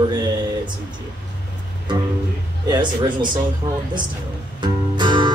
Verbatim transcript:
We're gonna see G. Yeah, this original song called This Town.